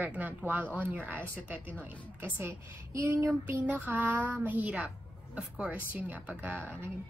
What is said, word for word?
pregnant while on your isotretinoin. Kasi, yun yung pinaka mahirap. Of course, yun nga, pag uh, naging